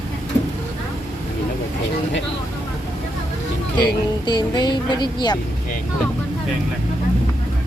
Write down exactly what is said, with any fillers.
กินแล้วก็เข่งแท้กินเข่งตีนไม่ไม่ได้เหยียบเข่งเลยเข่งเลย